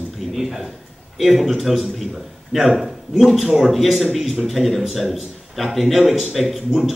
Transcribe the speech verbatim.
People. eight hundred thousand people. Now, one third, the S M Bs will tell you themselves that they now expect one